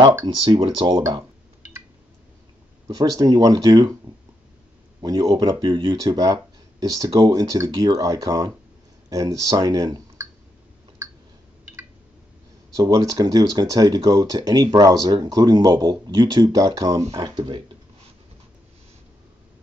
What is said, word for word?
out and see what it's all about. The first thing you want to do when you open up your YouTube app is to go into the gear icon and sign in. So what it's going to do, it's going to tell you to go to any browser, including mobile, youtube dot com, activate.